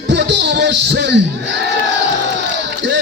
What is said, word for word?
অবশ্যই